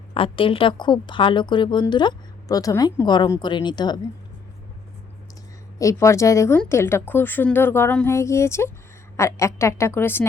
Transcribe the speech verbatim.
আর তেলটা খুব ভালো করে বন্ধুরা প্রথমে গরম করে নিতে হবে। এই পর্যায়ে দেখুন তেলটা খুব সুন্দর গরম হয়ে গিয়েছে। আর একটা একটা করে